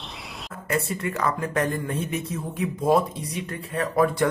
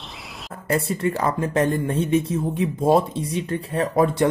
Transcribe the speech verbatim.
ऐसी ट्रिक आपने पहले नहीं देखी होगी, बहुत इजी ट्रिक है और जल्द